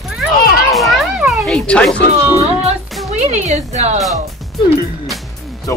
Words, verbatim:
Hi. Hey, Tyson. Oh, sweetie is though.